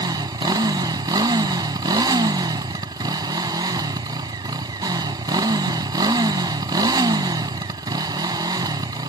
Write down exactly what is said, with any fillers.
(no speech)